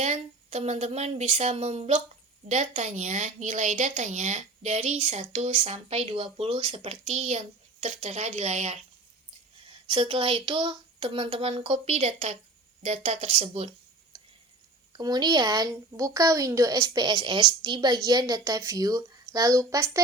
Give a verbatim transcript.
Dan teman-teman bisa memblok datanya, nilai datanya dari satu sampai dua puluh seperti yang tertera di layar. Setelah itu, teman-teman copy data data tersebut. Kemudian, buka window S P S S di bagian data view, lalu paste